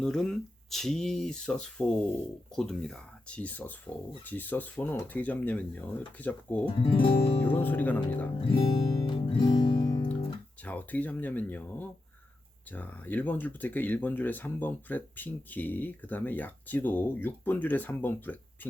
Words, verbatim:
오늘은 지 서스 사 코드입니다. 지 서스 사. 지 서스 사는 어떻게 잡냐면요. 이렇게 잡고 이런 소리가 납니다. 자, 어떻게 잡냐면요. 자, 일 번 줄부터 일 번 줄에 삼 번 프렛 핑키, 그 다음에 약지도 육 번 줄에 삼 번 프렛 핑키.